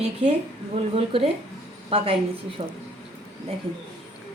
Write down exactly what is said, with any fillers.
মেখে গোল গোল করে পাকাই নিয়েছি সব, দেখেন।